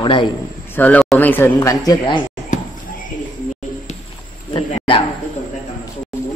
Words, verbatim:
Ở đây solo Mason ván trước đấy. Rất đảo.